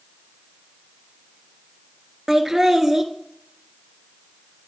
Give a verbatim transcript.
Microeasy